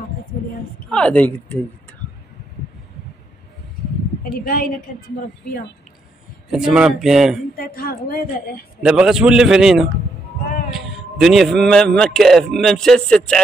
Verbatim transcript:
هذا قلت هذه باينه كانت مربيه كانت مربيه نطيتها غليظه. دابا غتولف علينا الدنيا فما فما مشات